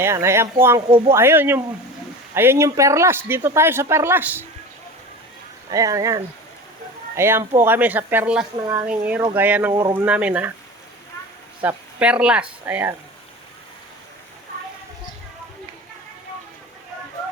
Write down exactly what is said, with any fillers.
Ayan, ayan po ang kubo. Ayun yung, ayun yung Perlas. Dito tayo sa Perlas. Ayan, ayan. Ayan po kami sa Perlas ng aking iro. Gaya ng room namin, ha. Sa Perlas. Ayan.